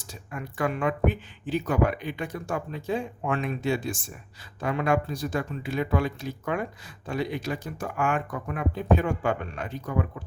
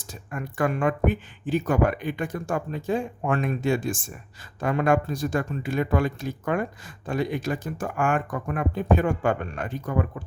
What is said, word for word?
And can not be recover, এটা কিন্তু আপনাকে ওয়ার্নিং দিয়ে দিয়েছে। তার মানে আপনি যদি এখন ডিলেট অলে ক্লিক করেন তাহলে এগুলা কিন্তু আর কখনো আপনি ফেরত পাবেন না, রিকভার করতে